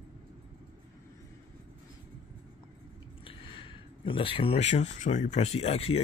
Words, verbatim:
And that's commercial, so you press the X here.